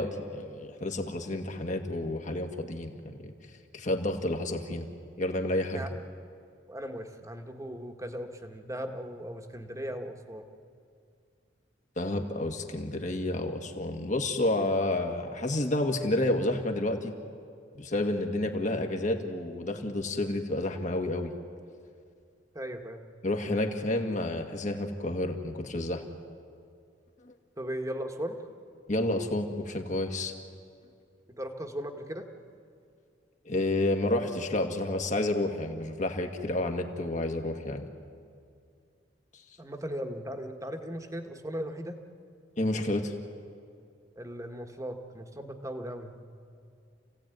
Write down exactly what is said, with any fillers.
احنا لسه مخلصين امتحانات وحاليا فاضيين يعني، كفايه الضغط اللي حصل فينا، يلا نعمل اي حاجه. يعني انا موافق، عندكم كذا اوبشن، دهب او او اسكندريه او اسوان. دهب او اسكندريه او اسوان، بص هو حاسس دهب واسكندريه هيبقوا زحمه دلوقتي بسبب ان الدنيا كلها اجازات، ودخلة الصيف دي بتبقى زحمه قوي قوي. ايوه فاهم. نروح هناك فاهم، تحس ان احنا في القاهره من كتر الزحمه. طب إيه، يلا اسوان. يلا اسوان اوبشن كويس. انت رحت اسوان قبل كده؟ إيه ما روحتش لا بصراحه، بس عايز اروح يعني، بشوف لها حاجات كتير قوي على النت وعايز اروح يعني. عامة يلا، انت عارف انت عارف ايه مشكلة اسوان الوحيدة؟ ايه مشكلتها؟ ال- المواصلات المواصلات بتطول قوي.